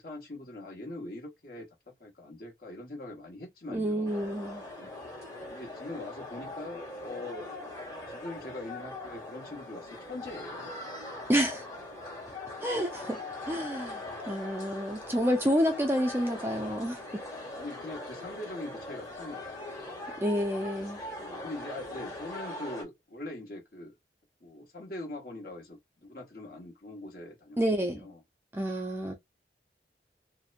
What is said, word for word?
못하는 친구들은 '아 얘는 왜 이렇게 답답할까? 안 될까?' 이런 생각을 많이 했지만요. 음. 근데 지금 와서 보니까 어 지금 제가 있는 학교에 그런 친구들이 왔으면 천재예요. 아 정말 좋은 학교 다니셨나 봐요. 아니 그냥 그 상대적인 그 차이가 큽니다. 네. 근데 이제 아 네 저는 그 원래 인제 그 뭐 삼 대 음악원이라고 해서 누구나 들으면 아는 그런 곳에 네. 다녔거든요. 아.